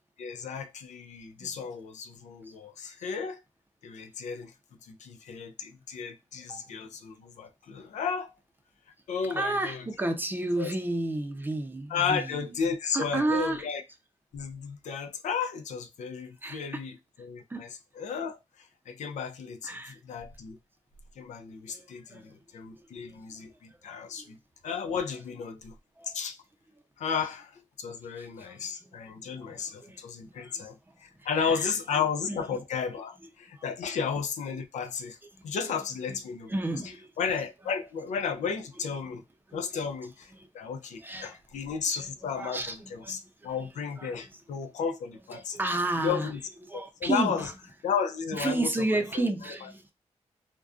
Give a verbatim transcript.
Exactly. This one was even worse. Hey, they were daring people to give head. They dared these girls to remove her clothes. Ah, oh my Ah, god. look at you, Jesus. V, V, Ah, they V. did this one. Oh, Ah, guy, did that. Ah, it was very, very, very nice. Ah, I came back late that day. Came back late. We stayed in the hotel. We played music. We danced. We ah, what did we not do? Ah, it was very nice. I enjoyed myself. It was a great time. And I was this I was this type of guy bah, that if you are hosting any party, you just have to let me know because mm, when I when when I when you tell me, just tell me that okay, you need so so amount of girls. I'll bring them. They will come for the party. You just ah, listen. So that pimp. was that was the reason why V, most so of you're my a friends pimp.